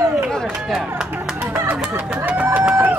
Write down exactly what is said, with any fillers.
Another step.